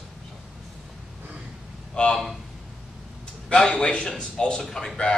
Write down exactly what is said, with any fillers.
Um, valuations also coming back.